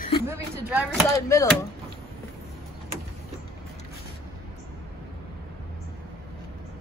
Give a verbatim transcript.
Moving to driver's side middle.